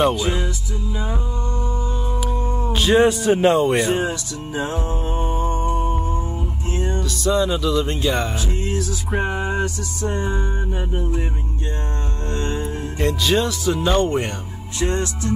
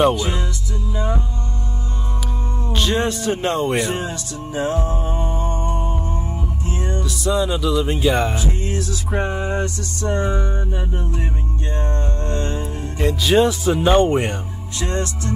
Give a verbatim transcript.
know him. Just to know. Just to know him. Just to know him. The Son of the living God. Jesus Christ, the Son of the living God. And just to know him. Just to